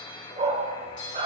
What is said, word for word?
(no speech)